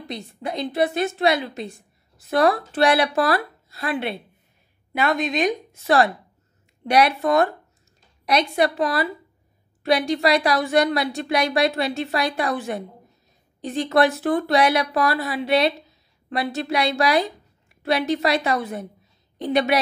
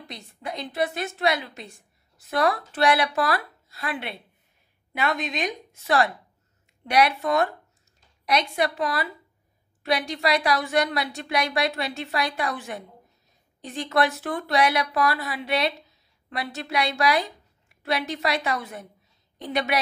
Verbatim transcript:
rupees. The interest is twelve rupees. So twelve upon one hundred. Now we will solve. Therefore, x upon twenty-five thousand multiplied by twenty-five thousand is equals to twelve upon one hundred multiplied by twenty-five thousand. In the bracket